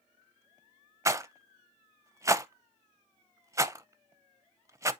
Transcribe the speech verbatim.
(no speech)